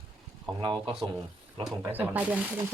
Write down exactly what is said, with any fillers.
ของเราก็ส่งเราส่งไป ส่ ก่ ง อน ปลายเดือนใช่ไหม